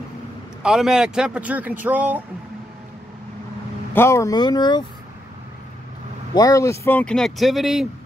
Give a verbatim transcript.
Automatic temperature control. Power moonroof. Wireless phone connectivity.